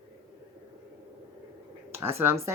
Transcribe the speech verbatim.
That's what I'm saying.